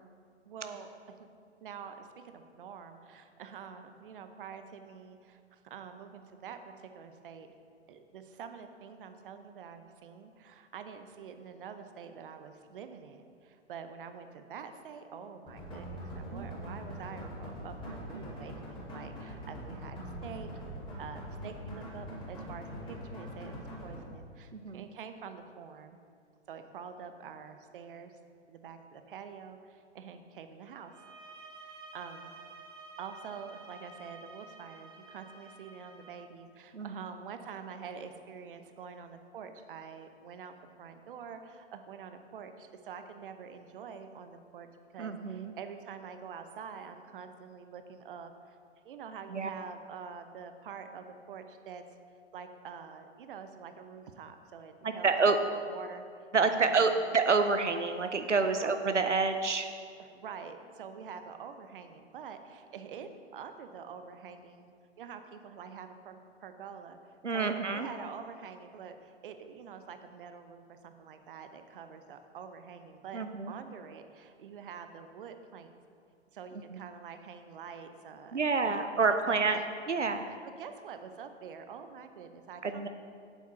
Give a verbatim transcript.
Well, now speaking of norm, um, you know, prior to me, uh, moving to that particular state, eh, the some of the things I'm telling you that I've seen, I didn't see it in another state that I was living in. But when I went to that state, oh my goodness, uh, where why was I a a food awakening? Like, uh, we had steak, uh, the steak you look up as far as the picture, it said it was poisonous. It Mhm. came from the farm, so it crawled up our stairs to the back of the patio and came in the house. Um, also, like I said, the wolf spiders, you constantly see them, the babies. Um, Mhm. one time I had an experience going on the porch. I went out the front door, uh, went on the porch, so I could never enjoy on the porch because Mhm. every time I go outside, I'm constantly looking up. You know how you Yeah. have uh, the part of the porch that's like, uh, you know, it's like a rooftop, so it Like the helps o keep the water. the like the o the overhanging, like it goes over the edge. Right. So we have an overhanging, but i- in under the overhanging, you know how people like have a per- pergola. So we Mhm. had an overhanging, but it, you know, it's like a metal roof or something like that that covers the overhanging. But Mhm. under it, you have the wood planks, so you can Mhm. kind of like hang lights, uh, you Yeah, know, or a things like plant. that. Yeah. But guess what was up there? Oh my goodness! I A n come